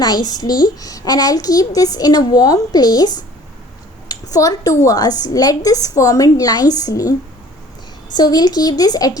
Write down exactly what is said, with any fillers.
nicely, and I'll keep this in a warm place for two hours. Let this ferment nicely. So we'll keep this at